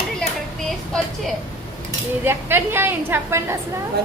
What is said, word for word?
అక్కడ తీసుకొచ్చి ఇది ఎక్కడ న్యాయం చెప్పండి అసలు.